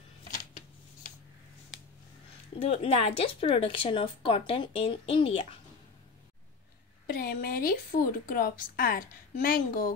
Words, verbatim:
The largest production of cotton in India. Primary food crops are mango,